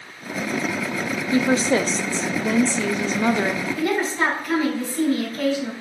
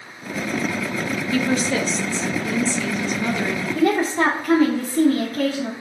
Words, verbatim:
He persists, then sees his mother. He never stopped coming to see me occasionally.